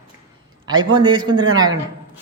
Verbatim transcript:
IPhone తీసుకుందరు కానీ ఆగండి.